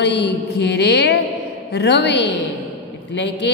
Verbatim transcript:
ઘેરે રવે એટલે કે